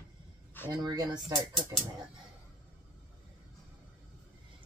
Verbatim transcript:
and we're going to start cooking that.